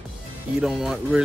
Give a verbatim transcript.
You don't want really